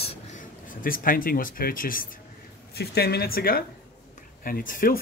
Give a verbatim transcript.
So this painting was purchased fifteen minutes ago and it's filthy.